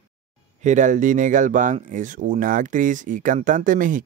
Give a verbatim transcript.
Geraldine Galván es una actriz y cantante mexicana